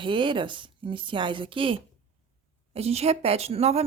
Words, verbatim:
barreiras iniciais aqui, a gente repete novamente.